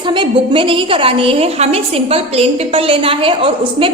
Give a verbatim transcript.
हमें बुक में नहीं करानी है, हमें सिंपल प्लेन पेपर लेना है और उसमें